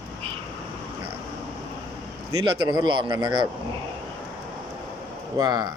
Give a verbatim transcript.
นี้เราจะมาทดลองกันนะครับว่า